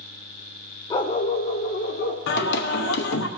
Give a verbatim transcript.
(no speech)